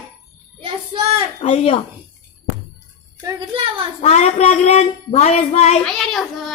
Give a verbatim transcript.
Yes sir. આલ્યો sir કેટલા આવા છે? તારા પ્રાગરન ભાવેશભાઈ આયા રહ્યો સર.